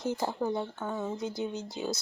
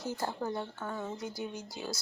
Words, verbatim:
kita ko lang ang video videos